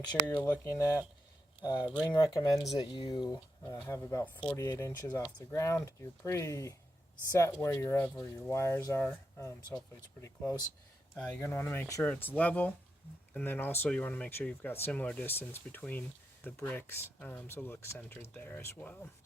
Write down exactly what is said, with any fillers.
Make sure you're looking at. Uh, Ring recommends that you uh, have about forty-eight inches off the ground. You're pretty set where you're at, where your wires are, um, so hopefully it's pretty close. Uh, you're going to want to make sure it's level, and then also you want to make sure you've got similar distance between the bricks, um, so it looks centered there as well.